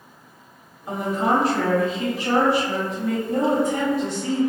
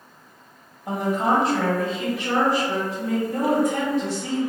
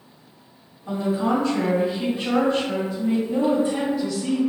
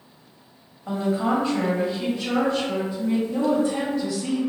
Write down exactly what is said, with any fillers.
On the contrary, he charged her to make no attempt to see